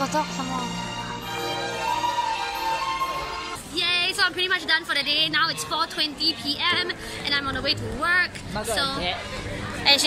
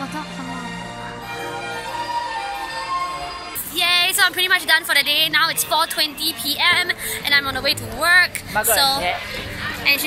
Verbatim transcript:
Yay, so I'm pretty much done for the day. Now it's four twenty p m and I'm on the way to work. So